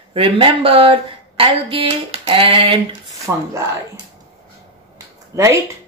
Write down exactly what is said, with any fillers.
Remember, algae and fungi, right?